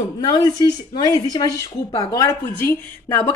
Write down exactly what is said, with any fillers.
Não existe, não existe mais desculpa. Agora pudim na boca